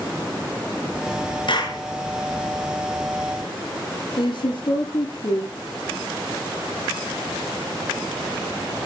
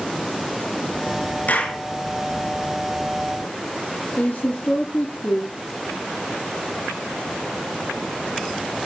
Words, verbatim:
eighty-four degree.